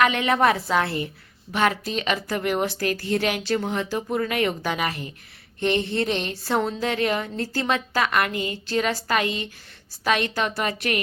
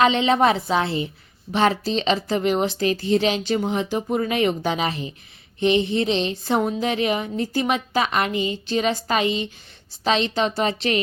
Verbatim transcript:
आलेला वारसा आहे. भारतीय अर्थव्यवस्थेत हिऱ्यांचे महत्त्वपूर्ण योगदान आहे. हे हिरे सौंदर्य, नीतिमत्ता आणि चिरस्थायी स्थायित्वाचे